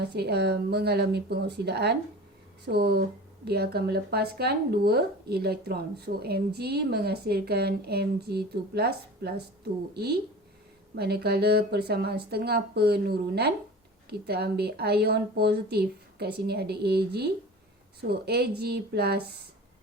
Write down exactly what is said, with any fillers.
uh, mengalami pengoksidan. So dia akan melepaskan dua elektron. So Mg menghasilkan M G two plus plus two E. Manakala persamaan setengah penurunan, kita ambil ion positif. Kat sini ada Ag. So Ag plus